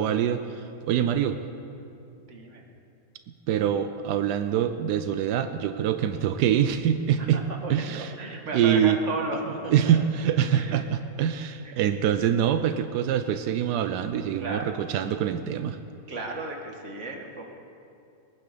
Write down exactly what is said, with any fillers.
Válido. Oye, Mario, Dime. pero hablando de soledad, yo creo que me tengo que ir. Bueno, me dejas Y solo. entonces, no, cualquier cosa, después seguimos hablando y seguimos Claro, recochando con el tema. claro de que sí, ¿eh?